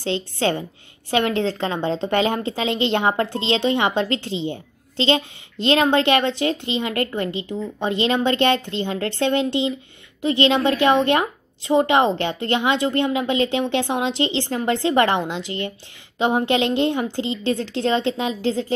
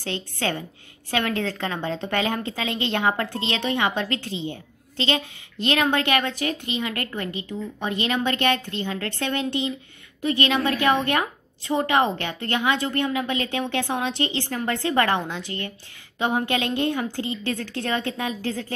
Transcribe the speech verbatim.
Six seven, seven digit का number है। तो पहले हम कितना लेंगे, यहाँ पर थ्री है तो यहाँ पर भी थ्री है, ठीक है। ये नंबर क्या है बच्चे, थ्री हंड्रेड ट्वेंटी टू, और ये नंबर क्या है, थ्री हंड्रेड सेवेंटीन। तो ये नंबर क्या हो गया, छोटा हो गया। तो यहाँ जो भी हम नंबर लेते हैं वो कैसा होना चाहिए, इस नंबर से बड़ा होना चाहिए। तो अब हम क्या लेंगे, हम थ्री डिजिट की जगह कितना डिजिट